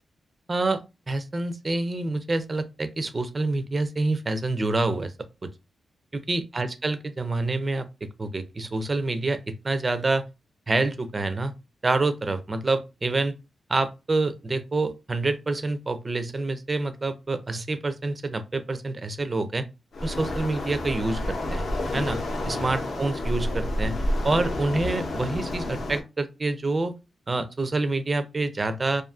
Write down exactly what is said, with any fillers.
हाँ, फ़ैशन से ही मुझे ऐसा लगता है कि सोशल मीडिया से ही फ़ैशन जुड़ा हुआ है सब कुछ। क्योंकि आजकल के ज़माने में आप देखोगे कि सोशल मीडिया इतना ज़्यादा फैल चुका है ना, चारों तरफ मतलब इवन आप देखो हंड्रेड परसेंट पॉपुलेशन में से मतलब अस्सी परसेंट से नब्बे परसेंट ऐसे लोग हैं, जो सोशल मीडिया का यूज़ करते हैं, है ना? स्मार्टफ़ोन्स यूज़ करते हैं और उन्हें वही चीज़ अट्रैक्ट करती है जो अ, सोशल मीडिया पे ज़्यादा